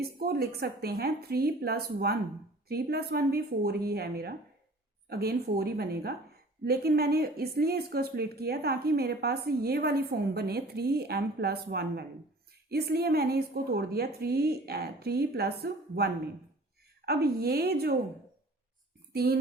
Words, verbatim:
इसको लिख सकते हैं three plus one, three plus one भी फोर ही है मेरा, अगेन फोर ही बनेगा, लेकिन मैंने इसलिए इसको स्प्लिट किया ताकि मेरे पास ये वाली फॉर्म बने three M plus one value, इसलिए मैंने इसको तोड़ दिया थ्री थ्री प्लस वन में। अब ये जो तीन